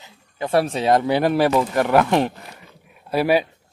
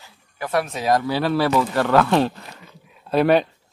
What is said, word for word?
कसम से यार मेहनत मैं बहुत कर रहा हूँ। अभी मैं